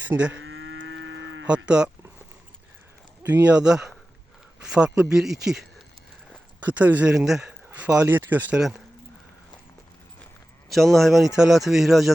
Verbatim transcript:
Hatta dünyada farklı bir iki kıta üzerinde faaliyet gösteren canlı hayvan ithalatı ve ihracatı